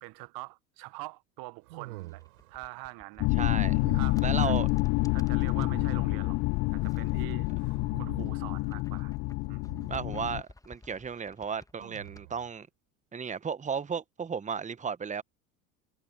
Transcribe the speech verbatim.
เป็นเฉพาะเฉพาะตัวบุคคลแหละถ้าถ้างั้นนะใช่แล้วเราถ้าจะเรียกว่าไม่ใช่โรงเรียนหรอกอาจจะเป็นที่คุณครูสอนมากกว่าว่าผมว่ามันเกี่ยวที่โรงเรียนเพราะว่าโรงเรียนต้องอันนี้ไงพวกเพราะพวกพวกผมอะรีพอร์ตไปแล้ว